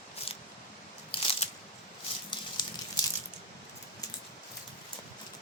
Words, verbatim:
(no speech)